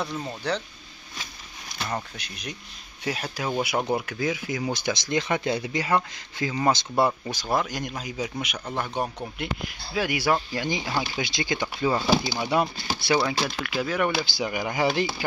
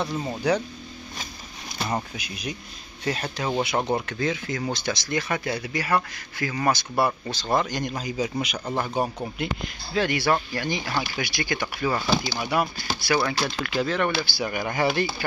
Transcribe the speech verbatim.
هذا الموديل ها كيفاش يجي، فيه حتى هو شاقور كبير، فيه موس تاع سليخه تاع ذبيحه، فيه ماسك كبار وصغار، يعني الله يبارك ما شاء الله غون كومبلي فاليزا. يعني ها كيفاش تجي كي تقفلوها خالتي مدام، سواء كانت في الكبيره ولا في الصغيره. هذه